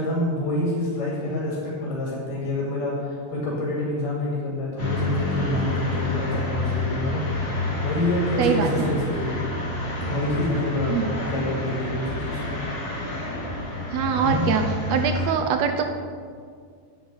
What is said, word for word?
हम वही चीज़ लाइफ़ के हर एस्पेक्ट में लगा सकते हैं कि अगर मेरा कोई कॉम्पिटिटिव एग्ज़ाम नहीं निकल रहा है, तो हो सकता है कि मैं मेहनत करते हुए अच्छा कॉलेज से निकल आऊँ। वही है सही बात है। कंसिस्टेंसी है, वही चीज़ मतलब अ, अप्लाई करना ज़रूरी है मुझे। हाँ, और क्या। और देखो अगर तुम